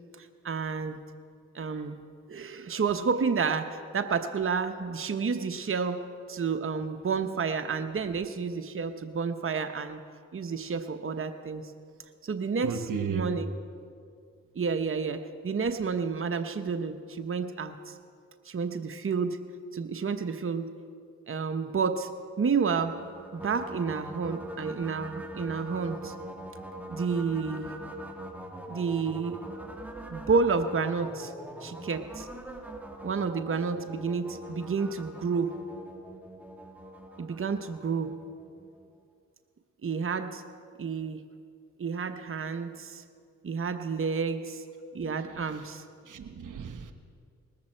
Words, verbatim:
and um, she was hoping that that particular she will use the shell to um, burn fire, and then they used to use the shell to burn fire and use the shell for other things. So the next Okay. morning, yeah, yeah, yeah. The next morning, Madam Shidodo, she went out. She went to the field. To she went to the field. Um, but meanwhile, back in her home, uh, in her in her haunt, the the bowl of granuts she kept, one of the granuts beginning to, begin to grow. It began to grow. He had he he had hands, he had legs, he had arms.